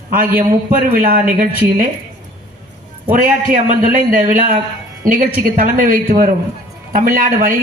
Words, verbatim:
ஆகிய முப்பெரு விழா நிகழ்ச்சியிலே உரையாற்றி அமர்ந்துள்ள இந்த விழா நிகழ்ச்சிக்கு தலைமை வைத்து வரும் தமிழ்நாடு வணிக